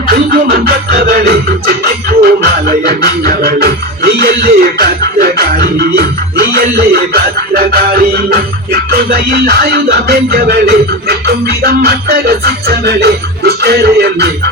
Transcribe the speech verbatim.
കുങ്കുമം തൊട്ടവളെ ചെത്തിപ്പൂമാലയ മീനവളെ നീയല്ലേ ഭദ്രകാളി നീയല്ലേ ഭദ്രകാളി കെട്ടുകയിൽ ആയുധമെഞ്ചവളെ കെട്ടും വിധം മട്ടകസിച്ചവളെ ദുഷ്ടരെ